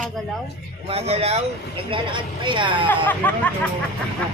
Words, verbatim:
Gumagalaw? Gumagalaw? Naglalakad pa yan.